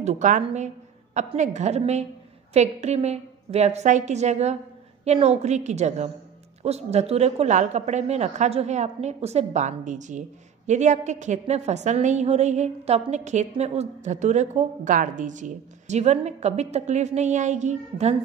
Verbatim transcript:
दुकान में, अपने घर में, फैक्ट्री में, व्यवसाय की जगह या नौकरी की जगह उस धतूरे को लाल कपड़े में रखा जो है आपने, उसे बांध दीजिए। यदि आपके खेत में फसल नहीं हो रही है तो अपने खेत में उस धतूरे को गाड़ दीजिए। जीवन में कभी तकलीफ नहीं आएगी, धन